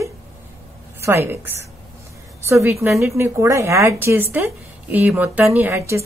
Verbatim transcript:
Five X. So వీటినన్నిటిని కూడా add చేస్తే, ఈ మొత్తాన్ని యాడ్ చేస్తే